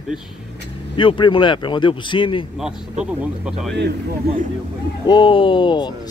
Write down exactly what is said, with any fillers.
Vixe. E o primo Leper, mandou pro Cine? Nossa, todo mundo passava aí. Ô...